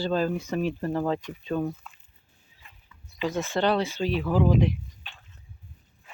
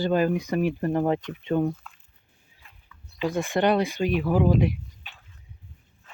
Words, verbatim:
Вони самі винуваті в цьому. Позасирали свої городи.